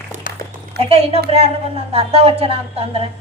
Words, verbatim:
ಯಾಕೆ ಇನ್ನೊಬ್ರು ಯಾರು ಒಂದು ಅರ್ಧ ವಚನ ಅಂತಂದ್ರೆ